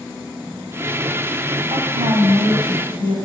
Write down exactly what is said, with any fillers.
What time will it be here?